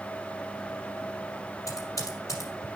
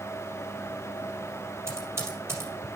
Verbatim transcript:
(no speech)